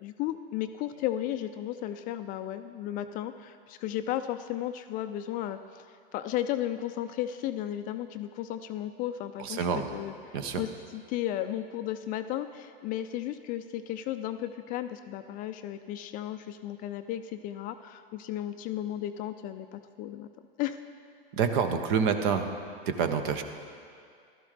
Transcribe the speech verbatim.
Du coup, mes cours théorie, j'ai tendance à le faire, bah, ouais, le matin, puisque j'ai pas forcément, tu vois, besoin, heu, enfin, j'allais dire de me concentrer, si, bien évidemment que je me concentre sur mon cours. Enfin, par exemple, je peux Forcément, te bien sûr. reciter, heu, mon cours de ce matin, mais c'est juste que c'est quelque chose d'un peu plus calme parce que, bah, pareil, je suis avec mes chiens, je suis sur mon canapé et cetera. Donc c'est mon petit moment détente, heu, mais pas trop le matin. D'accord, donc le matin, tu es pas dans ta ch